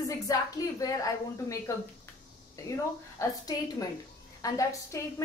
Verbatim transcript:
This is exactly where I want to make a, you know, a statement, and that statement